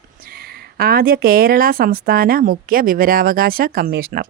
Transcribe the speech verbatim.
ആദ്യ കേരള സംസ്ഥാന മുഖ്യ വിവരാവകാശ കമ്മീഷണർ.